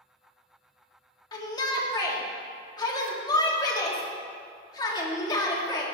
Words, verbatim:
I'm not afraid. I was born for this. I am not afraid.